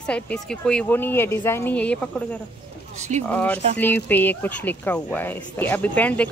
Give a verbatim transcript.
Side पे इसकी कोई वो नहीं है, डिजाइन नहीं है। ये पकड़ो जरा, और स्लीव पे ये कुछ लिखा हुआ है। अभी पैंट